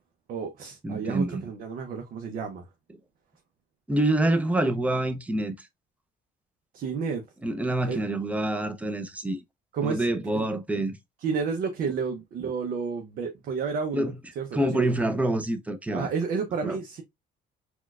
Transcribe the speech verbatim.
O había otro que Entiendo. no- ya no me acuerdo cómo se llama. Yo, yo, ¿sabes yo que jugaba? Yo jugaba en Kinect. Kinect. En, en la máquina, El, yo jugaba harto en eso, sí. ¿cómo Juegos de es? El deporte. Kinect es lo que lo, lo, lo ve- podía ver a lo- uno, ¿cierto? Como por Decía como, infrarrojo, sí, ah, toqueaba. eso, eso para mí sí